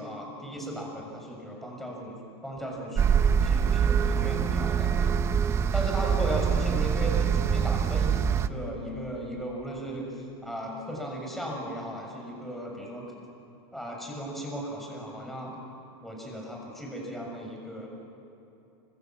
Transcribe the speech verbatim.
啊，第一次打分，他是比如帮教授帮教授输入一些一些音乐的调整，但是他如果要重新音乐的重新打分一个一个一个，无论是啊、课上的一个项目也好，还是一个比如说啊、期中期末考试也好，好像我记得他不具备这样的一个